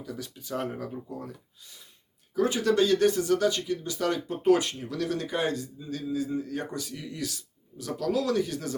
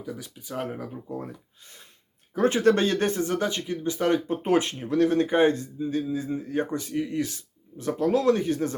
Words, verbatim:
у тебе спеціально надрукований. Коротше, у тебе є десять задач, які тобі ставлять поточні. Вони виникають якось із запланованих, із незапланованих.